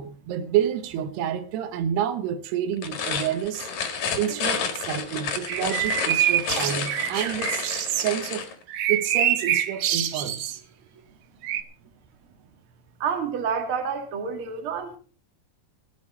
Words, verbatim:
but build your character, and now you're trading with awareness instead of excitement, with logic instead of panic, and with sense of with sense instead of impulse. I'm glad that I told you. You know, I'm